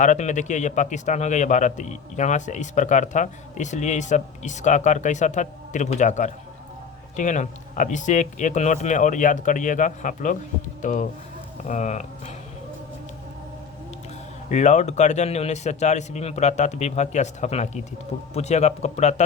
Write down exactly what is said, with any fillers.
भारत में देखिए ये पाकिस्तान हो गया, ये भारत, यहाँ से इस प्रकार था, इसलिए इस सब इसका आकार कैसा था, त्रिभुजाकार, ठीक है ना। अब इससे एक एक नोट में और याद करिएगा आप लोग, तो लॉर्ड कर्जन ने उन्नीस सौ चार ईस्वी में पुरातत्व विभाग की स्थापना की थी। पूछिएगा आपका पुरातत्व